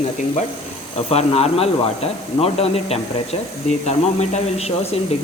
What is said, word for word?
nothing but uh, for normal water, note down the temperature. The thermometer will shows in degree